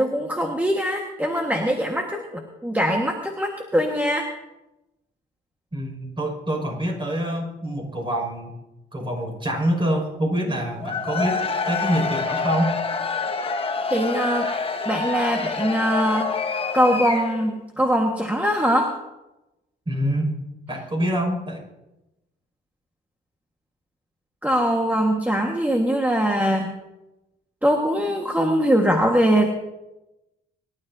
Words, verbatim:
Tôi cũng không biết á. Cảm ơn bạn đã giải mắt thắc mắc, giải mắt thắc mắc cho tôi nha. Ừm, tôi tôi còn biết tới ờ, một cầu vồng cầu vồng màu trắng nữa cơ, không biết là bạn có biết tới cái hiện tượng đó không? Hiện ờ, bạn là bạn ờ, cầu vồng cầu vồng trắng á hả? Ừm, bạn có biết không? Tại Cầu vồng trắng thì hình như là tôi cũng không hiểu rõ về